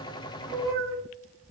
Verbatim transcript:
(no speech)